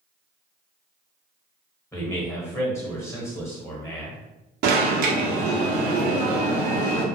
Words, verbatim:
But he may have friends who are senseless or mad.